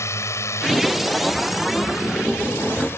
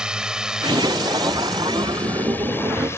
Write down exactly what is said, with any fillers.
(no speech)